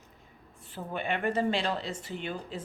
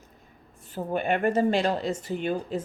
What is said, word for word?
So wherever the middle is to you is